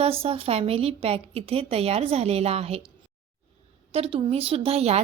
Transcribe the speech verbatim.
असा family pack इथे तयार झालेला आहे. तर तुम्ही सुद्धा या